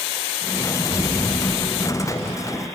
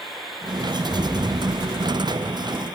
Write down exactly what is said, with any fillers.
(no speech)